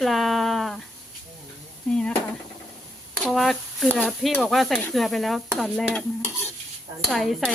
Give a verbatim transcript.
ปลานี่นะคะเพราะว่าเกลือพี่บอกว่าใส่เกลือไปแล้วตอนแรกนะใส่ใส่